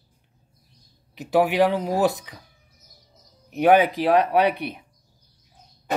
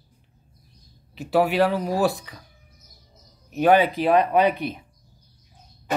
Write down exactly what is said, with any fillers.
que estão virando mosca. E olha aqui, olha, olha aqui.